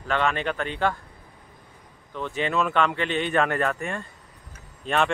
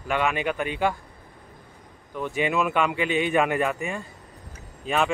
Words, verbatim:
लगाने का तरीका। तो जेन्युइन काम के लिए ही जाने जाते हैं। यहाँ पे